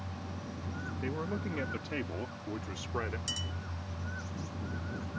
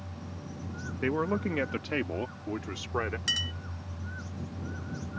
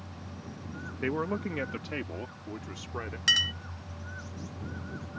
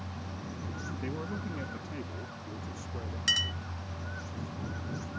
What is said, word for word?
They were looking at the table, which was spread